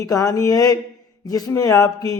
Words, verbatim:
की कहानी है जिसमें आपकी